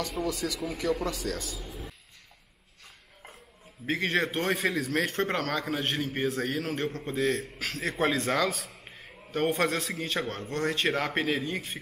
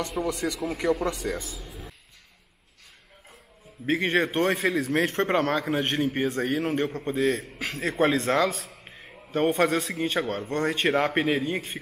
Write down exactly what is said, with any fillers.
Mostro para vocês como que é o processo. Bico injetor, infelizmente, foi para a máquina de limpeza aí, não deu para poder equalizá-los. Então vou fazer o seguinte agora, vou retirar a peneirinha que fica